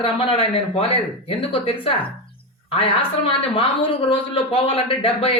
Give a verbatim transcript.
రమ్మన్నాడు ఆయన. నేను పోలేదు. ఎందుకో తెలుసా? ఆ ఆశ్రమాన్ని మామూలు రోజుల్లో పోవాలంటే డెబ్బై